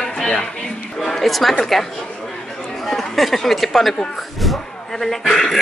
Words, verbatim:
Ja. Eet smakelijk, hè? Met je pannenkoek. We hebben lekker